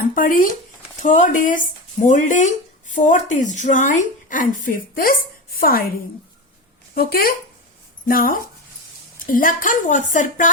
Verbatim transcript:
tampering, third is molding, fourth is drying, and fifth is firing. Okay? Now, Lakhan was surprised